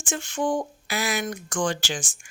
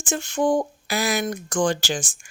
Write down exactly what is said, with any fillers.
beautiful and gorgeous.